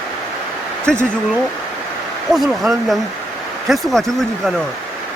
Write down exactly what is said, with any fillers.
전체적으로 옷으로 가는 양 개수가 적으니까는